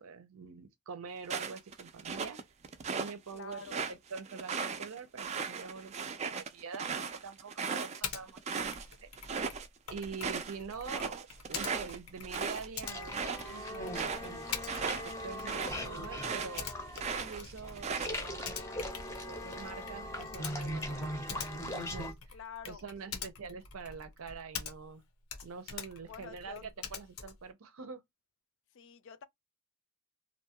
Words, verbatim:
pues, comer o algo así con familia, yo me pongo claro. el protector solar regular para que me vea muy maquillada, tampoco me pasaba mucho. Y si no, de, de mi día a día, uso marcas claro. que son especiales para la cara y no, no son el bueno, general yo... que te pones en todo el cuerpo. Sí, yo también.